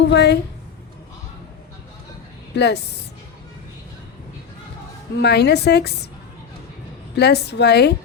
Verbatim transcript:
to Y plus minus x plus Y